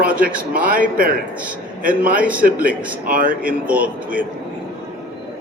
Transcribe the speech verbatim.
projects my parents and my siblings are involved with.